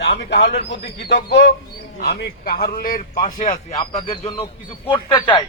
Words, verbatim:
আমি কাহারুলের প্রতি কৃতজ্ঞ, আমি কাহারুলের পাশে আছি, আপনাদের জন্য কিছু করতে চাই।